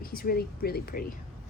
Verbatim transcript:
He's really, really pretty.